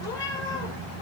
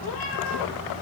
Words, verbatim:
(no speech)